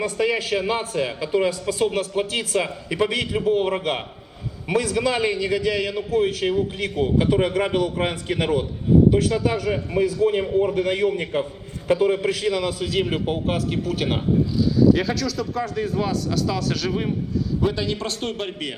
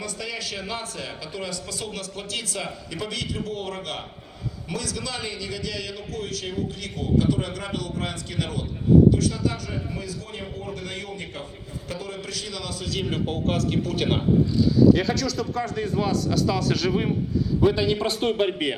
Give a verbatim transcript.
Настоящая нация, которая способна сплотиться и победить любого врага. Мы изгнали негодяя Януковича и его клику, которая грабила украинский народ. Точно так же мы изгоним орды наемников, которые пришли на нашу землю по указке Путина. Я хочу, чтобы каждый из вас остался живым в этой непростой борьбе.